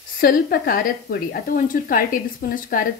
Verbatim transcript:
ಸ್ವಲ್ಪ ಖಾರದ ಪುಡಿ ಅಥವಾ ಒಂಚೂರು ಕಾಲು ಟೇಬಲ್ ಸ್ಪೂನ್ ಅಷ್ಟು ಖಾರದ